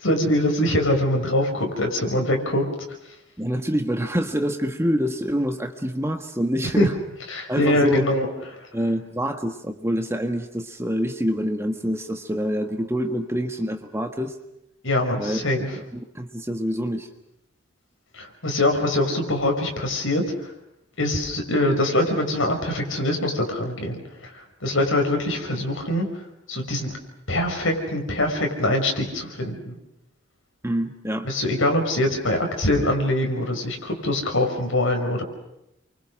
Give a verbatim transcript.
So als wäre es sicherer, wenn man drauf guckt, als wenn man wegguckt. Ja, natürlich, weil dann hast du ja das Gefühl, dass du irgendwas aktiv machst und nicht einfach ja, so genau. äh, wartest. Obwohl das ja eigentlich das äh, Wichtige bei dem Ganzen ist, dass du da ja die Geduld mitbringst und einfach wartest. Ja, man, safe. Du kannst es ja sowieso nicht. Was ja auch, was ja auch super häufig passiert, ist, äh, dass Leute mit so einer Art Perfektionismus da dran gehen. Dass Leute halt wirklich versuchen, so diesen perfekten, perfekten Einstieg zu finden. Mhm, ja. Weißt du, egal ob sie jetzt bei Aktien anlegen oder sich Kryptos kaufen wollen oder